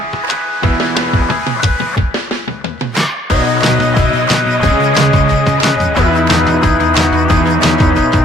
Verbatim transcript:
(no speech)